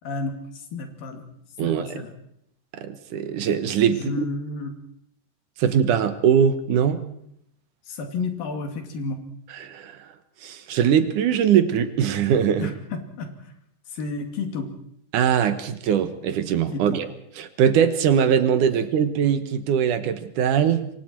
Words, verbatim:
Ah non, ce n'est pas là, ce n'est pas Ouais, celle-là. ah, c'est j'ai je l'ai Je Ça finit par un O, non? Ça finit par O, effectivement. Je ne l'ai plus, je ne l'ai plus. C'est Quito. Ah, Quito, effectivement. Ok. Quito. Peut-être si on m'avait demandé de quel pays Quito est la capitale.